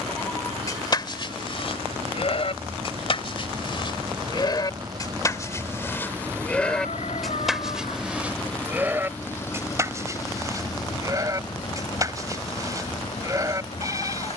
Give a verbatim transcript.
(no speech)